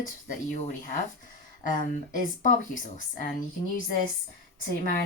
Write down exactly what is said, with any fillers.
that you already have um, is barbecue sauce, and you can use this to marinate